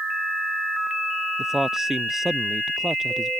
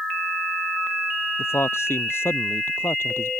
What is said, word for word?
The thought seemed suddenly to clutch at his